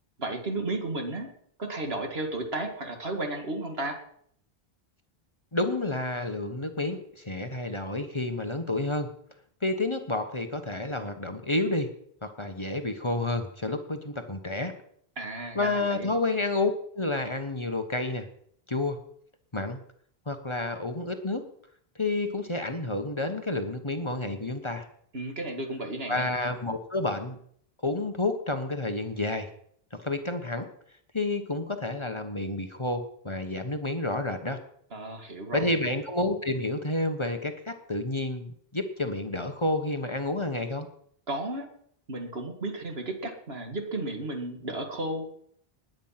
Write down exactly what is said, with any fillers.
Vậy cái nước miếng của mình á, có thay đổi theo tuổi tác hoặc là thói quen ăn uống không ta? Đúng là lượng nước miếng sẽ thay đổi khi mà lớn tuổi hơn, vì tí nước bọt thì có thể là hoạt động yếu đi hoặc là dễ bị khô hơn so lúc với chúng ta còn trẻ. À, ra là Và thói vậy. quen ăn uống như là ăn nhiều đồ cay nè, chua, mặn hoặc là uống ít nước thì cũng sẽ ảnh hưởng đến cái lượng nước miếng mỗi ngày của chúng ta. Ừm, cái này tôi cũng bị nè. Và một số bệnh uống thuốc trong cái thời gian dài hoặc là bị căng thẳng thì cũng có thể là làm miệng bị khô và giảm nước miếng rõ rệt đó. Ờ, hiểu Vậy thì rồi. bạn có muốn tìm hiểu thêm về các cách tự nhiên giúp cho miệng đỡ khô khi mà ăn uống hàng ngày không? Có á, mình cũng muốn biết thêm về cái cách mà giúp cái miệng mình đỡ khô.